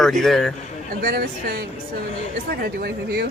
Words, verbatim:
already there. And Venomous Fang, so it's not gonna do anything to you.